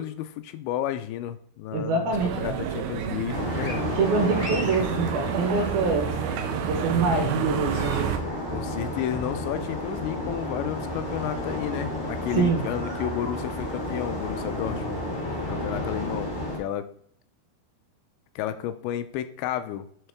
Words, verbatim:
do futebol agindo na Exatamente. Na Champions League. Champions League tem isso, cara. Tem essa, essas magias assim. Com certeza, não só a Champions League, como vários outros campeonatos aí, né? Aquele Sim. ano que o Borussia foi campeão, o Borussia Dortmund, campeonato alemão. Aquela, aquela campanha impecável